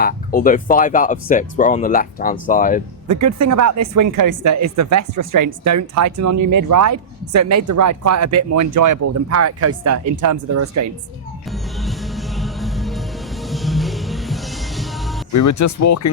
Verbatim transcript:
although five out of six were on the left-hand side. The good thing about this swing coaster is the vest restraints don't tighten on you mid-ride, so it made the ride quite a bit more enjoyable than Parrot Coaster in terms of the restraints. We were just walking